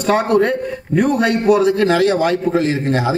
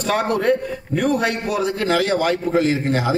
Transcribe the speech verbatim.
Stock ஒரு new high போறதுக்கு நிறைய வாய்ப்புகள் இருக்குங்க.